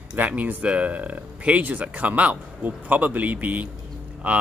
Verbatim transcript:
That means the pages that come out will probably be